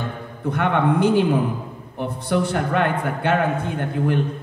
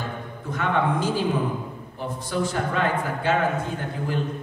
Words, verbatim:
to have a minimum of social rights that guarantee that you will